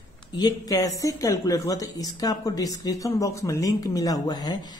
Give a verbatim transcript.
ये कैसे कैलकुलेट हुआ, तो इसका आपको डिस्क्रिप्शन बॉक्स में लिंक मिला हुआ है,